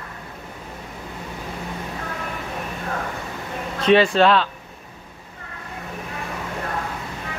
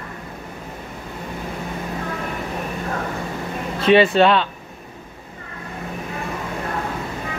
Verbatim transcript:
七月十号。